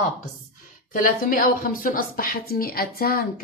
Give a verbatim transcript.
ناقص ثلاثمائة وخمسون أصبحت مئتان.